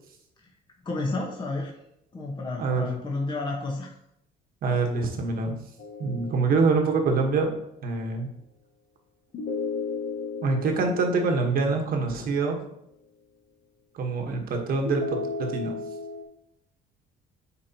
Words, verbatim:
Comenzamos a ver, como A para, para ver, ver por dónde va la cosa. a ver, listo, mira. Mm, Como quiero saber un poco de Colombia, eh, bueno, ¿qué cantante colombiano es conocido como el patrón del pop latino?